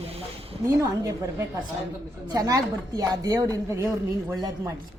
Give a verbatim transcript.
ನೀನು ಹಂಗೆ ಬರ್ಬೇಕಾ ಸ್ವಾಮಿ, ಚೆನ್ನಾಗಿ ಬರ್ತೀಯ. ದೇವರಿಂದ ದೇವ್ರು ನೀನು ಒಳ್ಳೇದು ಮಾಡಲಿ.